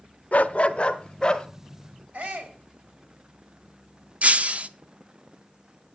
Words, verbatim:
(no speech)